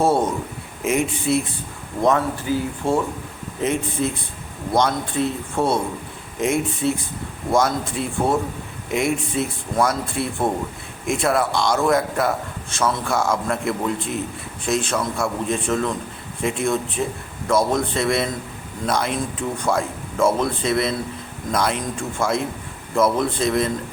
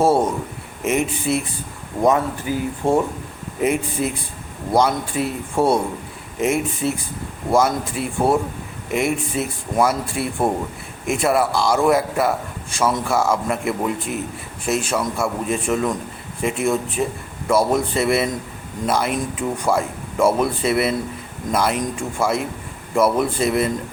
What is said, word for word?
Four eight six one three four eight six one three four eight six one three four eight six one three four. এছাড়া আরও একটা সংখ্যা আপনাকে বলছি, সেই সংখ্যা বুঝে চলুন। সেটি হচ্ছে double seven nine two five double seven nine two five double seven